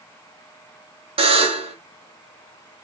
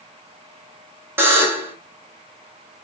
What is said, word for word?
(no speech)